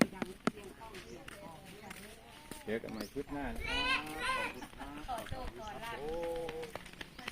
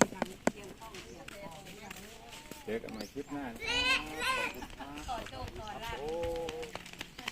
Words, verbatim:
เจอกันใหม่คลิปหน้าขอโชคขอลาภ